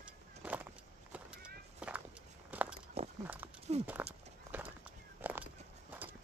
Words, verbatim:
Hmm.